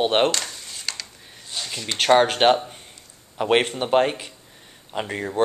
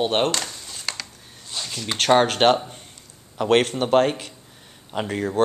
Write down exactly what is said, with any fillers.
Out. It can be charged up away from the bike under your work